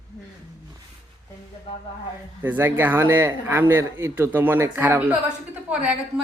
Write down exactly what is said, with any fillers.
জায়গা হলে আপনার একটু তো মনে খারাপ